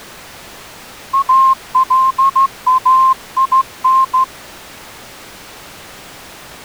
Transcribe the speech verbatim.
(no speech)